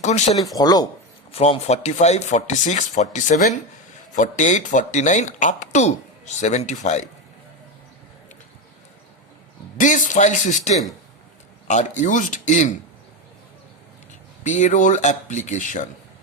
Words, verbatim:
sequentially follow from forty-five, forty-six, forty-seven, forty-eight, forty-nine up to seventy-five. This file system are used in payroll application.